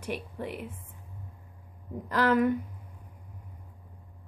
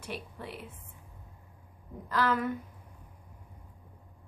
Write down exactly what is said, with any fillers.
take place. Um,